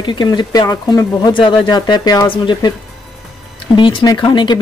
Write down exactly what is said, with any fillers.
क्योंकि मुझे आँखों में बहुत ज़्यादा जाता है प्याज, मुझे फिर बीच में खाने के